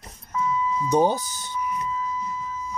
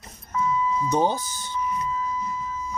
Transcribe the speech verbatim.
dos